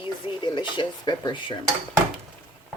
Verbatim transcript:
Easy, delicious pepper shrimp.